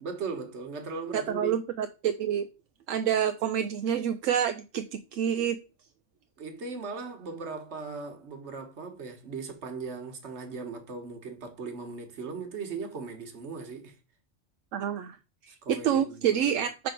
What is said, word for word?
Betul betul, nggak terlalu berat. Nggak terlalu berat, jadi ada komedinya juga dikit-dikit. Itu malah beberapa beberapa apa ya, di sepanjang setengah jam atau mungkin empat puluh lima menit film itu isinya komedi semua sih. Ah, komedi itu semua. Jadi etek